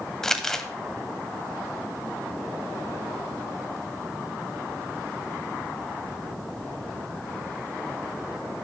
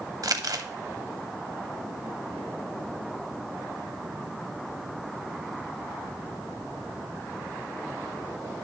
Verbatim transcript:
(no speech)